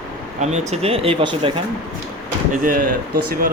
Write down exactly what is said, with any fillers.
আমি হচ্ছে যে এই পাশে দেখান, এই যে তোশিবার